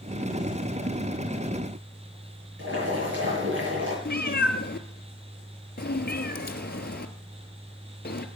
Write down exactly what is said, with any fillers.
(no speech)